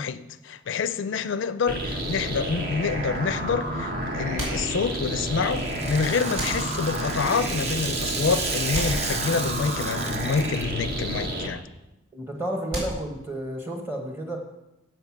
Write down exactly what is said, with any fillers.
محيط، بحيث إن إحنا نقدر نحضر نقدر نحضر الصوت ونسمعه من غير ما نحس بالقطعات ما بين الأصوات اللي هي متسجلة بالمايك الع- المايك النك المايك يعني. انت تعرف ان انا كنت شفت قبل كده